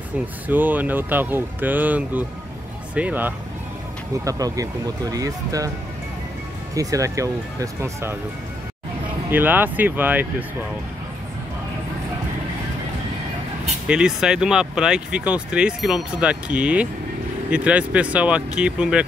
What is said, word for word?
funciona ou tá voltando, sei lá. Vou perguntar para alguém, para o motorista, quem será que é o responsável. E lá se vai, pessoal. Ele sai de uma praia que fica a uns três quilômetros daqui e traz o pessoal aqui para o mercado.